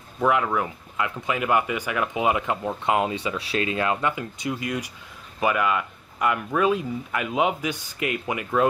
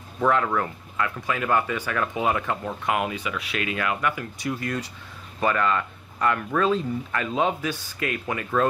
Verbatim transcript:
we're out of room. I've complained about this. I got to pull out a couple more colonies that are shading out. Nothing too huge, but uh, I'm really, I love this scape when it grows.